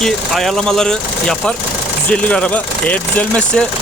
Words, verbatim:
ayarlamaları yapar. Düzelir araba. Eğer düzelmezse